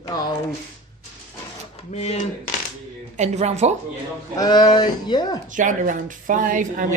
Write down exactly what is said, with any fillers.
Oh, man. End of round four? Uh, yeah. Round to round five, and we